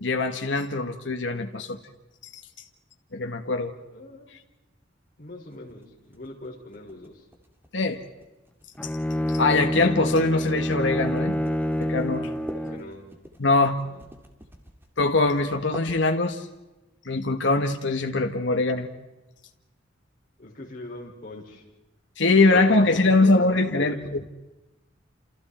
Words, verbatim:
llevan cilantro, los tuyos llevan epazote. De que me acuerdo. Ah, más o menos. Igual le puedes poner los dos. Eh. Ah, y aquí al pozole no se le echa orégano, ¿eh? Acá no. No. Pero como mis papás son chilangos, me inculcaron eso, entonces siempre le pongo orégano. Es que sí le da un punch. Sí, ¿verdad? Como que sí le da un sabor diferente.